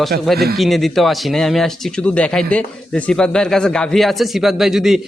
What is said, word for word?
দর্শক ভাইদের কিনে দিতেও আসি নাই, আমি আসছি শুধু দেখাইতে যে সিফাত ভাইয়ের কাছে গাভী আছে। সিফাত ভাই যদি